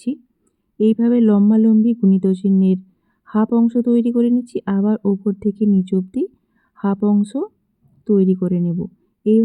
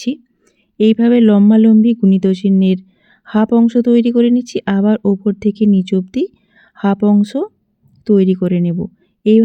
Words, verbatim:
নিচ্ছি। এইভাবে লম্বালম্বি গুণিত চিহ্নের হাফ অংশ তৈরি করে নিচ্ছি, আবার ওপর থেকে নিচ অবধি হাফ অংশ তৈরি করে নেব। এই